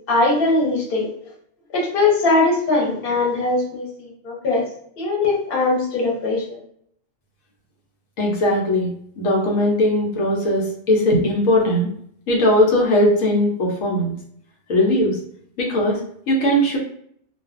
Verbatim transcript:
I will each day. It feels satisfying and helps me see progress, even if I'm still a fresher. It also helps in performance reviews because you can show